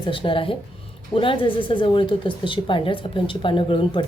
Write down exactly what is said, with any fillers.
असणार आहे. उन्हाळा जसजसा जवळ येतो तसतशी पांढऱ्या चाफ्यांची पानं गळून पडतात.